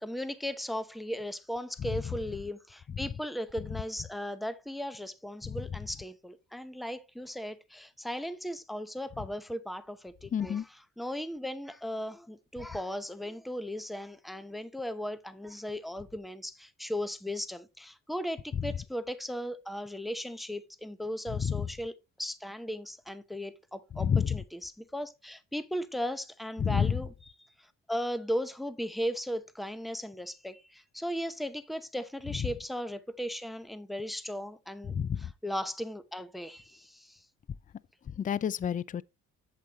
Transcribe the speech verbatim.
communicate softly, responds carefully, people recognize uh, that we are responsible and stable. And like you said, silence is also a powerful part of etiquette. Mhm. Knowing when uh, to pause, when to listen, and when to avoid unnecessary arguments shows wisdom. Good etiquette protects our, our relationships, improves our social standings, and create op- opportunities because people trust and value uh, those who behave so with kindness and respect. So yes, etiquette definitely shapes our reputation in very strong and lasting uh, way. That is very true.